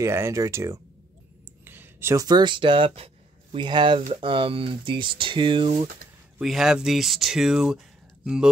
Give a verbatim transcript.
Yeah, Android two. So first up, we have um, these two. We have these two.